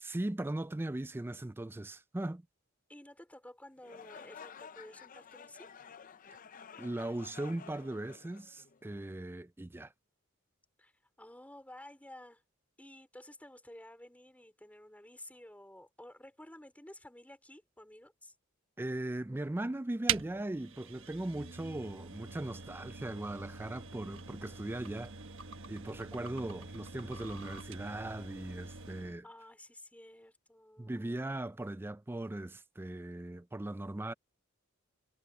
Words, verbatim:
Sí, pero no tenía bici en ese entonces. ¿Y no te tocó cuando eh, cuando pudiste un tu bici? La usé un par de veces eh, y ya. Oh, vaya. ¿Y entonces te gustaría venir y tener una bici o, o recuérdame, ¿tienes familia aquí o amigos? Eh, mi hermana vive allá y pues le tengo mucho, mucha nostalgia a Guadalajara por, porque estudié allá. Y pues recuerdo los tiempos de la universidad y este Ay, sí, es cierto. vivía por allá por este por la normal.